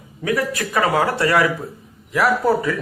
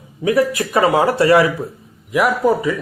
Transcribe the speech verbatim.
மிகச் சிக்கனமான தயாரிப்பு. ஏர்போர்ட்டில்